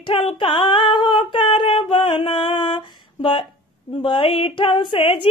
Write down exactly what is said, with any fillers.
बैठल का हो कर बना बैठल से